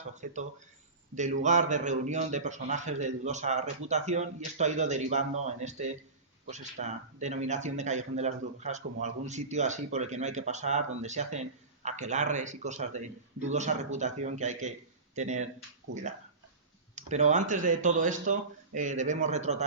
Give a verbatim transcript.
objeto de lugar de reunión de personajes de dudosa reputación, y esto ha ido derivando en este, pues esta denominación de Callejón de las Brujas como algún sitio así por el que no hay que pasar, donde se hacen aquelarres y cosas de dudosa reputación que hay que tener cuidado. Pero antes de todo esto, eh, debemos retrotraer